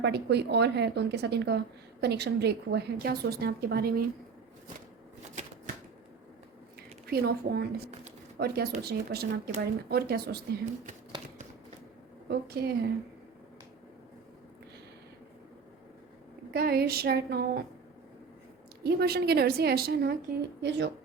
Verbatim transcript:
Party कोई और है तो उनके साथ इनका कनेक्शन ब्रेक हुआ है। क्या सोचते हैं आपके बारे में? क्वीन ऑफ वॉन्ड। और क्या सोच रहे हैं पर्सन आपके बारे में, और क्या सोचते हैं? ओके गाइस, राइट नाउ ये पर्सन की एनर्जी ऐसा है ना कि ये जो